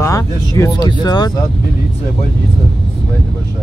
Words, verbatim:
Здесь школа, детский сад, милиция, больница, своя небольшая.